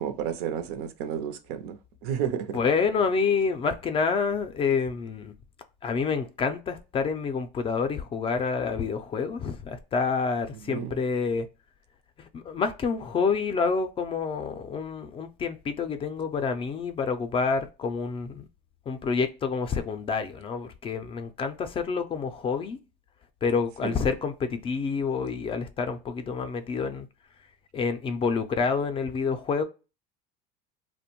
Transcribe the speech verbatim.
como para hacer más o menos que andas buscando. Bueno, a mí, más que nada, em, a mí me encanta estar en mi computador y jugar a videojuegos, a estar Ujú. siempre, m- más que un hobby, lo hago como un, un tiempito que tengo para mí, para ocupar como un, un proyecto como secundario, ¿no? Porque me encanta hacerlo como hobby, pero al Sí, ser competitivo y al estar un poquito más metido en, en involucrado en el videojuego,